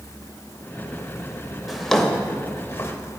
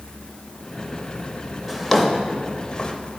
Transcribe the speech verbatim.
(no speech)